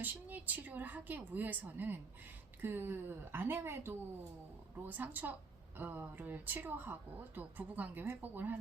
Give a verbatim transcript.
심리 치료를 하기 위해서는 그 아내외도로 상처를 치료하고 또 부부관계 회복을 하는